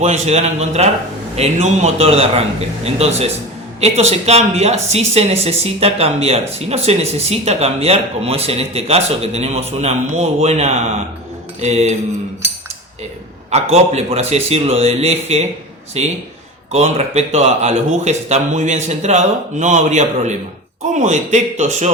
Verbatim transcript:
pueden llegar a encontrar en un motor de arranque. Entonces, esto se cambia si se necesita cambiar. Si no se necesita cambiar, como es en este caso, que tenemos una muy buena eh, eh, acople, por así decirlo, del eje, ¿sí? Con respecto a, a los bujes, está muy bien centrado, no habría problema. ¿Cómo detecto yo